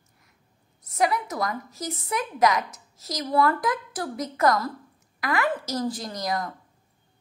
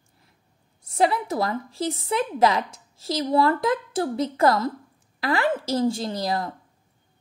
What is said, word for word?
Seventh one, he said that he wanted to become an engineer.